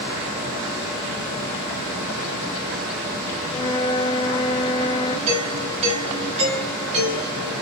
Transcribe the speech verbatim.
(no speech)